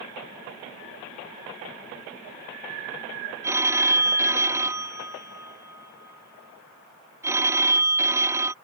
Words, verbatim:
(no speech)